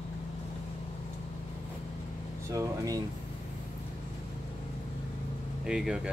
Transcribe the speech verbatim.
So, I mean, there you go, guys.